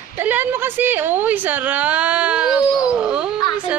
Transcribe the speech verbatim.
Talian mo kasi. Uy, sarap. Uy, sarap.